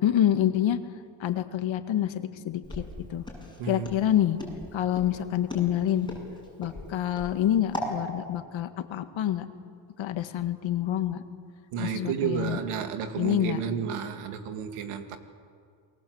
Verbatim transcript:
Mm-mm, intinya ada kelihatan lah sedikit-sedikit gitu. Kira-kira nih kalau misalkan ditinggalin bakal ini nggak keluarga bakal apa-apa nggak? Bakal ada something wrong nggak? Ada Nah itu sesuatu juga yang ada ada ini nggak? kemungkinan lah, ada kemungkinan tak